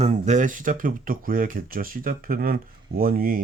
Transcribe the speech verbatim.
내 C좌표부터 구해야겠죠. C좌표는 원 위에